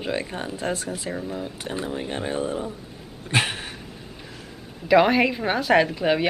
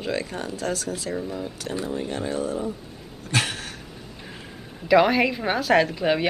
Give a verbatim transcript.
Joy-Cons. I was gonna say remote, and then we got our little. Don't hate from outside the club, y'all.